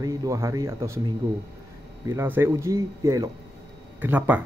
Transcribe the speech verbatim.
hari, dua hari atau seminggu. Bila saya uji, dia elok. Kenapa?